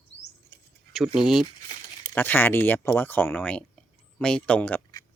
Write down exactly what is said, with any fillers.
ชุดนี้ราคาดีครับเพราะว่าของน้อยไม่ตรงกับ